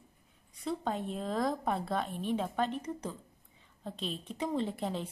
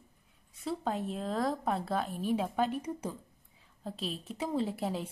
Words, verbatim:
supaya pagar ini dapat ditutup. Okey, kita mulakan dari